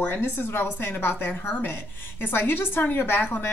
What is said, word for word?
And this is what I was saying about that hermit. It's like you just turn your back on that